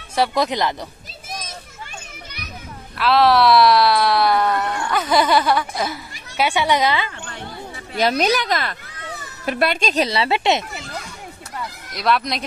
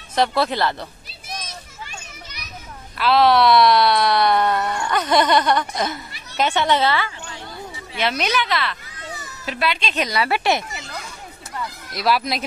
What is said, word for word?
सबको खिला दो। आ कैसा लगा? यम्मी लगा? फिर बैठ के खेलना बेटे। ये बाप ने